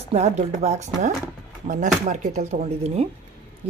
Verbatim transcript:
ದೊಡ್ಡ ಬಾಕ್ಸ್ನ ಮನ್ನಾಸ್ ಮಾರ್ಕೆಟಲ್ಲಿ ತೊಗೊಂಡಿದ್ದೀನಿ.